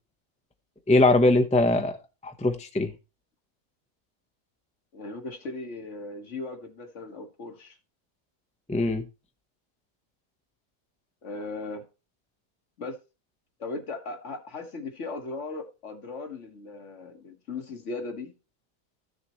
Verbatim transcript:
ايه العربية اللي انت هتروح تشتريها؟ يعني ممكن اشتري جي واجن مثلا او بورش. امم آه بس طب انت ح- ح- حاسس ان في اضرار اضرار لل- للفلوس الزياده دي؟